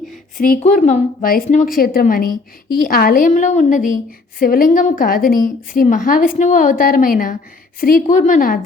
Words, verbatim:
శ్రీకూర్మం వైష్ణవ క్షేత్రం అని, ఈ ఆలయంలో ఉన్నది శివలింగము కాదని శ్రీ మహావిష్ణువు అవతారమైన శ్రీకూర్మనాథ్